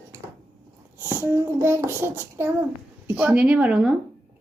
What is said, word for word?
Şimdi böyle bir şey çıktı ama. İçinde ne var onun?